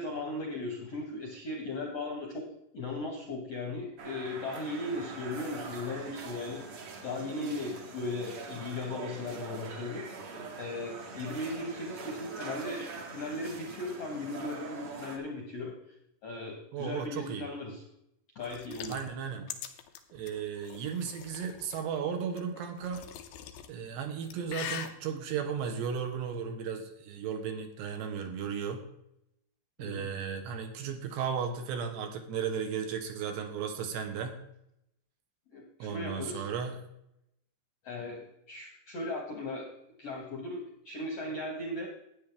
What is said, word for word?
zamanında geliyorsun. Çünkü Eskişehir genel bağlamda çok inanılmaz soğuk yani. Ee, daha yeni yeni ısınıyor biliyor musun? İnanmışsın yani. Daha yeni yeni böyle ilgiyle havası vermeye başladı. Ee, yirmi yirmi sekiz finalleri, finallerim bitiyor. Tam yirmi dört finallerim bitiyor. Ee, güzel Oo, bir çok iyi. Planlarız. Gayet iyi olur. Aynen aynen. Ee, yirmi sekizi sabah orada olurum kanka. Ee, hani ilk gün zaten çok bir şey yapamayız. Yol yorgun olurum. Biraz yol beni dayanamıyorum. Yoruyor. Ee, hani küçük bir kahvaltı falan artık nereleri gezeceksek zaten orası da sende. Ondan sonra ee, şöyle aklımda plan kurdum. Şimdi sen geldiğinde